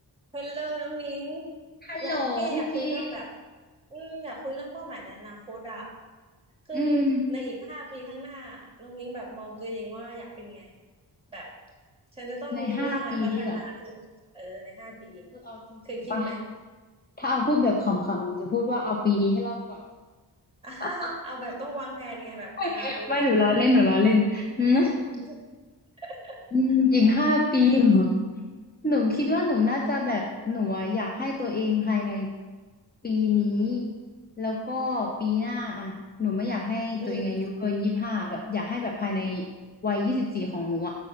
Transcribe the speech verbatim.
ฮัลโหลน้องนิ้งฮัลโหลอยากพี่อยากคุยพี่กิฟต์เรื่องแบบอืมอยากคุยเรื่องเป้าหมายในอนาคตอะคือือมในอีกห้าปีข้างหน้าน้องนิ้งแบบมองตัวเองว่าอยากเป็นไงแบบฉันจะต้องในห้ามีวิธีการปีนี้เหรอพัฒนาเออในห้าปีเคยคิดปะไหมถ้าเอาพูดแบบขำๆจะพูดว่าเอาปีนี้ให้รอดก่อนเอาแบบต้องวางแผนไงแบบเออไม่หนูล้อเล่นหนูล้อเล่นอืมอืมอีกห้าปีเหรอหนูคิดว่าหนูน่าจะแบบหนูอะอยากให้ตัวเองภายในปีนี้แล้วก็ปีหน้าอะหนูไม่อยากให้อืตัวเองอายุมเกินยี่สิบห้าแบบอยากให้แบบภายในวัยยี่สิบสี่ของหนูอะ